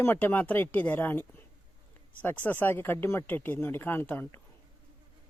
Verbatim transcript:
ಮೊಟ್ಟೆ ಮಾತ್ರ ಇಟ್ಟಿದೆ ರಾಣಿ. ಸಕ್ಸಸ್ ಆಗಿ ಕಡ್ಡಿ ಮೊಟ್ಟೆ ಇಟ್ಟಿದ್ದು ನೋಡಿ, ಕಾಣ್ತಾ ಉಂಟು.